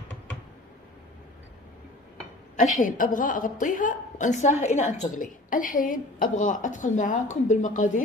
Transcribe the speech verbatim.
الحين ابغى اغطيها وانساها الى ان تغلي. الحين ابغى ادخل معاكم بالمقادير